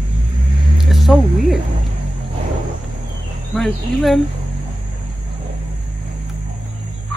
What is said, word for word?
It's so weird. Like, even